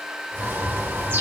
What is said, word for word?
(no speech)